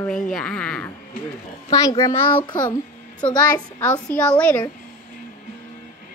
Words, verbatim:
ring I have. Fine, Grandma, I'll come. So guys, I'll see y'all later.